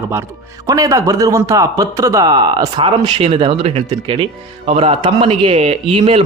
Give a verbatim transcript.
ಆಗಬಾರ್ದು. ಕೊನೆಯದಾಗಿ ಬರೆದಿರುವಂತಹ ಪತ್ರದ ಸಾರಾಂಶ ಏನಿದೆ ಅನ್ನೋದನ್ನು ಹೇಳ್ತೀನಿ ಕೇಳಿ. ಅವರ ತಮ್ಮನಿಗೆ ಇಮೇಲ್